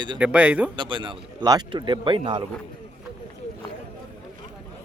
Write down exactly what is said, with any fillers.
డెబ్బై ఐదు డెబ్బై నాలుగు లాస్ట్ డెబ్బై నాలుగు.